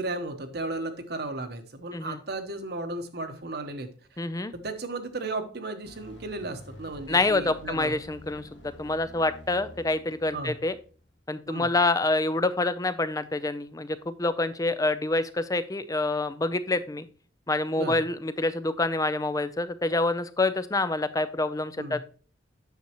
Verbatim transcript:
RAM होतं त्यावेळेला ते करावं लागायचं. पण आता जे मॉडर्न स्मार्टफोन आलेले आहेत तर त्याच्यामध्ये तर हे ऑप्टिमायझेशन केलेले असतात ना, म्हणजे नाही होत ऑप्टिमायझेशन करून सुद्धा. तुम्हाला असं वाटतं की काहीतरी करतंय ते, पण तुम्हाला अ, एवढं फरक नाही पडणार त्याच्यानी. म्हणजे खूप लोकांचे अ, डिव्हाइस कसं आहे की अ, बघितलेत मी. माझ्या मोबाईल मित्राचं दुकान आहे माझ्या मोबाईलचं, तर त्याच्यावरूनच कळतच ना आम्हाला काय प्रॉब्लेम्स येतात.